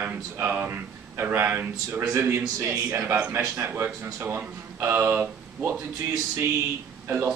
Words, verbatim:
around, um, around resiliency yes, and about mesh networks and so on. Uh, what do you see a lot